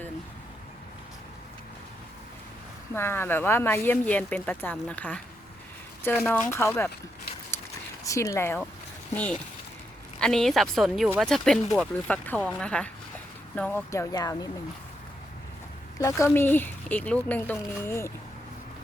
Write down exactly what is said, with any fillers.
มาแบบว่ามาเยี่ยมเยียนเป็นประจำนะคะเจอน้องเขาแบบชินแล้วนี่อันนี้สับสนอยู่ว่าจะเป็นบวบหรือฟักทองนะคะน้องออกยาวๆนิดนึงแล้วก็มีอีกลูกหนึ่งตรงนี้